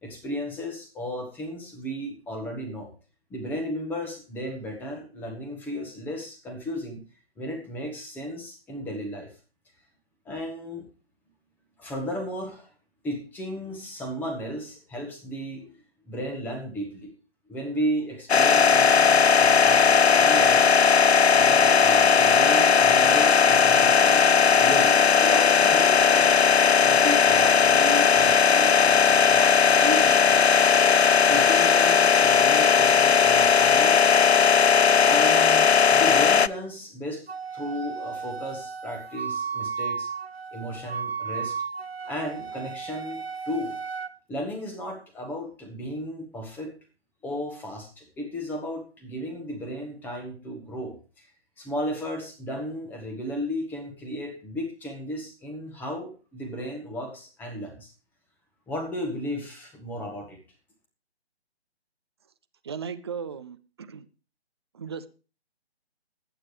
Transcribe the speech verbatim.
experiences or things we already know. The brain remembers them better, learning feels less confusing when it makes sense in daily life. And furthermore, teaching someone else helps the brain learn deeply. When we experience something in our own life, our, uh, the brain remembers information clearly. We often replay what we saw, we understand what we missed. Teaching means learning quickly over time, and the brain learns best through uh, focus, practice, mistakes, emotion, rest, and connection too. Learning is not about being perfect or fast, it is about giving the brain time to grow. Small efforts done regularly can create big changes in how the brain works and learns. What do you believe more about it? Yeah, like um, the